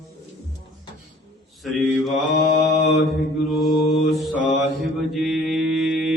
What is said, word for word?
Sri Waheguru Sahib ji.